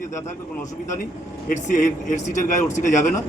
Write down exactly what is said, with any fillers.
দেওয়া থাকবে, কোনো অসুবিধা নেই। এর এর সিটের গায়ে ওর সিটে যাবে না।